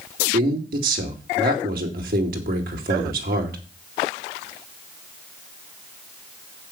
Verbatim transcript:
In itself, that wasn't a thing to break her father's heart.